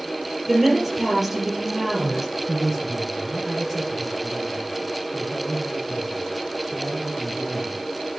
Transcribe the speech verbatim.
The minutes passed into the hours.